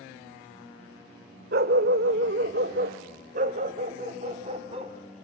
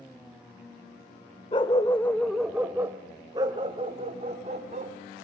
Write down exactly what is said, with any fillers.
(no speech)